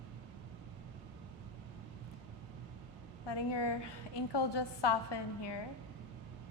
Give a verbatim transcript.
Letting your ankle just soften here.